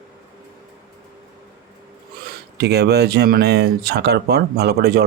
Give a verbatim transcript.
ঠিক আছে, এবার যে মানে ছাকার পর ভালো করে জল